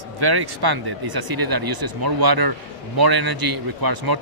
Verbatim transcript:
very expanded. It's a city that uses more water, more energy, requires more